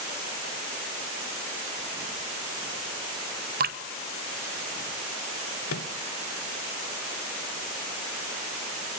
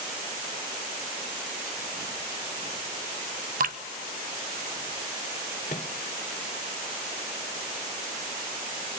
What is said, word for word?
(no speech)